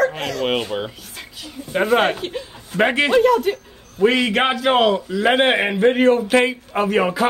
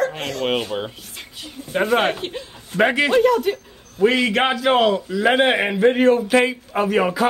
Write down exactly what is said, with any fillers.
Wilbur. That's right. Becky, what y'all do? We got your letter and videotape of your